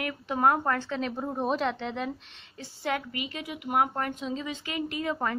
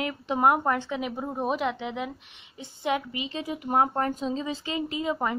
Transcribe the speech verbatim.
तमाम पॉइंट्स का नेबरहुड हो जाता है, देन इस सेट बी के जो तमाम पॉइंट्स होंगे वो इसके इंटीरियर पॉइंट्स